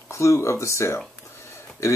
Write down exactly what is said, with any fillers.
Clue of the sale.